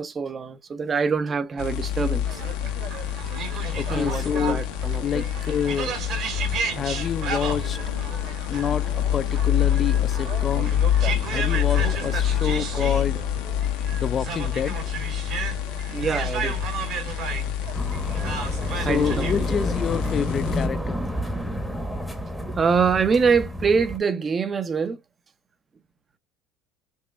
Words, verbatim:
so long so that I don't have to have a disturbance. Okay, what did so I come up with? like, uh, have you watched not a particularly a sitcom? Have you watched a show called The Walking Dead? Yeah, I did. I So, did. which is your favorite character? Uh, I mean, I played the game as well.